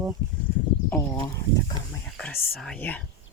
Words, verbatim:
О, така моя краса є.